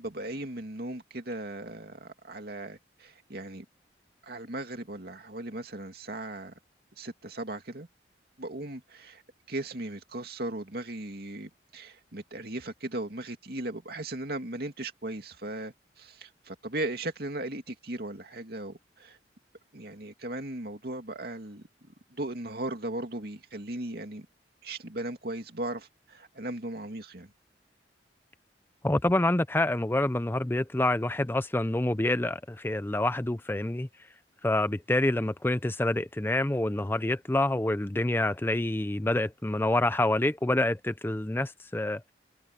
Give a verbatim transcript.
بابقى قايم من النوم كده على يعني على المغرب والّا حوالي مثلًا الساعة ستة، سبعة كده، باقوم جسمي متكسّر ودماغي متقريفة كده ودماغي تقيلة، بابقى حاسس إن أنا ما نمتش كويس، ف فالطبيعي شكلي إن أنا قلقت كتير والّا حاجة، و يعني كمان موضوع بقى ال ضوء النهار ده برضه بيخلّيني يعني مش بانام كويس، باعرف أنام نوم عميق يعني. هو طبعًا عندك حق، مجرد ما النهار بيطلع الواحد أصلًا نومه بيقلق في لوحده فاهمني، فبالتالي لمّا تكون أنت لسه بادئ تنام والنهار يطلع والدنيا تلاقي بدأت منوّرة حواليك وبدأت الناس